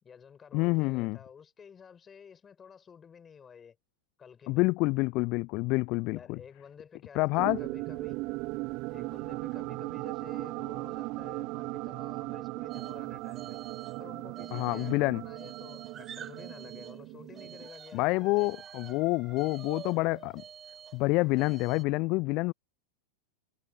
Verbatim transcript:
या जो उनका रोल हम्म हम्म किया गया था हम्म उसके हिसाब से इसमें थोड़ा सूट भी नहीं हुआ ये कल्कि में। बिल्कुल बिल्कुल बिल्कुल बिल्कुल यार बिल्कुल। एक बंदे पे क्या रहता है ना, प्रभास। कभी कभी एक बंदे पे कभी कभी जैसे रोल हो जाता है, मान के चलो अमरीश पुरी थे पुराने टाइम पे, अगर उनको किसी हाँ कैरेक्टर विलन। बनाया तो एक्टर थोड़ी ना लगेगा, उन्हें सूट ही नहीं करेगा कि यार भाई वो बंदे। वो वो वो तो बड़ा बढ़िया विलन थे भाई, विलन कोई विलन